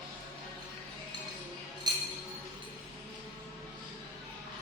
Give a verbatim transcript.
(no speech)